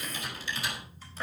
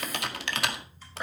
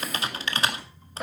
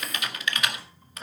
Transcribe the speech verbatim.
(no speech)